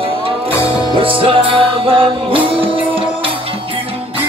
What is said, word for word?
bersamamu.